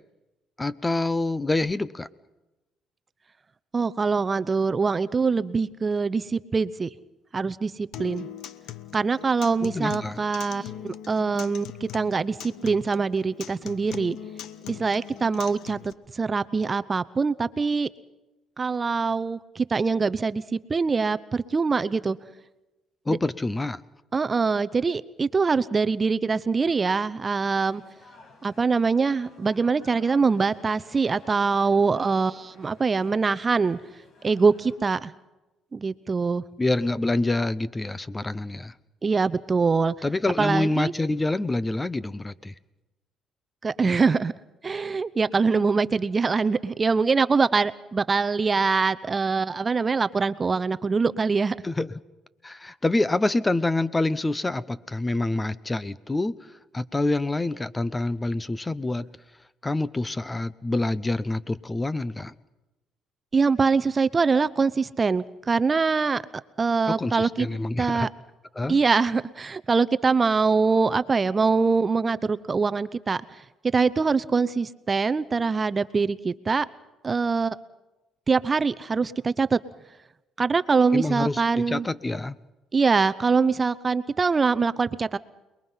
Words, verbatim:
atau gaya hidup, Kak? Oh, kalau ngatur uang itu lebih ke disiplin sih, harus disiplin. Karena kalau Oh, kenapa? misalkan, mmm, kita nggak disiplin sama diri kita sendiri, istilahnya kita mau catat serapih apapun, tapi kalau kitanya nggak bisa disiplin, ya percuma gitu. Oh, De percuma? heeh, jadi itu harus dari diri kita sendiri ya, mmm, apa namanya, bagaimana cara kita membatasi atau, mmm, apa ya, menahan ego kita, gitu. Biar nggak belanja gitu ya, sembarangan ya? Iya betul, Tapi kalau nemuin apalagi maca di jalan belanja lagi dong berarti? ke ya kalau nemu maca di jalan, ya mungkin aku bakal bakal lihat, eee, apa namanya, laporan keuangan aku dulu kali ya. Tapi apa sih tantangan paling susah? Apakah memang maca itu atau yang lain, Kak, tantangan paling susah buat kamu tuh saat belajar ngatur keuangan, Kak? Yang paling susah itu adalah konsisten, karena, e Oh, eee, kalau konsisten emang ya? kita Heeh. iya, kalau kita mau, apa ya, mau mengatur keuangan kita, kita itu harus konsisten terhadap diri kita, eee, tiap hari harus kita catat. Karena kalau Memang harus misalkan dicatat ya? iya, kalau misalkan kita mela melakukan pencatat